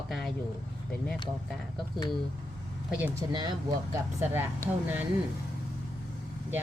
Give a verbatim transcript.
กาอยู่เป็นแม่กอกาก็คือพยัญชนะบวกกับสระเท่านั้น